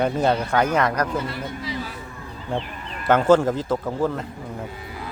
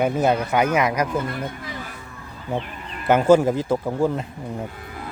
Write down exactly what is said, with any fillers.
เนื้อก็ขายยากครับช่วงนี้นะครับบางคนกับวิตกกังวลนะครับ